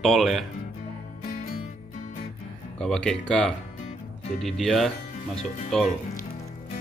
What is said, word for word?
tol ya, nggak pakai K, jadi dia masuk tol.